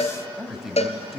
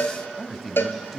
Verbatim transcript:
Everything we do.